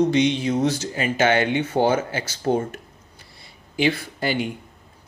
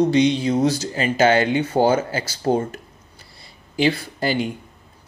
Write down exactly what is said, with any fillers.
to be used entirely for export, if any.